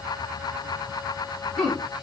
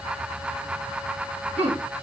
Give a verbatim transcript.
(no speech)